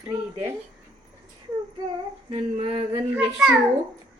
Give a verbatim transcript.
Free ಇದೆ. ನನ್ನ ಮಗನಿಗೆ ಶೂ